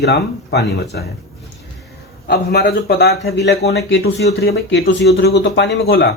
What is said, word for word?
ग्राम पानी बचा है। अब हमारा जो पदार्थ है विलय कौन है, के टू सी ओ थ्री है। भाई के टू सी ओ थ्री को तो पानी में घोला,